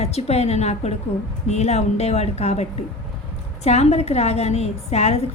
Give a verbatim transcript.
చచ్చిపోయిన నా కొడుకు నీలా ఉండేవాడు కాబట్టి. ఛాంబర్కి రాగానే శారదకు